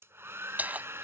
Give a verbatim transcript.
(no speech)